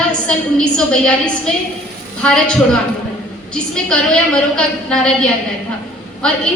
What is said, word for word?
सन उन्नीस सौ बयालीस में भारत छोड़ो आंदोलन, जिसमें करो या मरो का नारा दिया गया था और इन